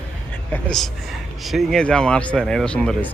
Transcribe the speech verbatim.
সে ইংয়ে যা মারছেন এটা সুন্দর হয়েছে।